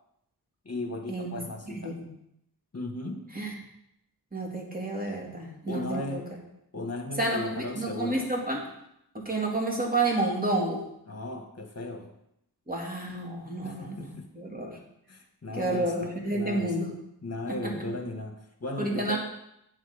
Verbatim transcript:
y bonito En pues bastante. serio, Ujú. no te creo de verdad, no Una te vez, puedo creer. O una vez me sea, no come, engañaron no come seguro. sopa, ok, no come sopa de mondongo. No, qué feo. Wow, no, no, no, qué horror, Nada qué de horror, eso, no eres de nada de eso, mundo. nada de verduras ni nada. Bueno, Ahorita no, otra,